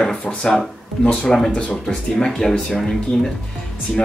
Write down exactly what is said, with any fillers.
reforzar no solamente su autoestima, que ya lo hicieron en kinder, sino